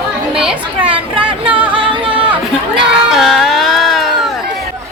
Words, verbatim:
เมสแกรนด์ระนอง